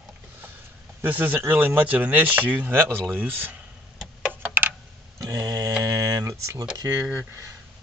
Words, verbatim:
this isn't really much of an issue. That was loose. And let's look here.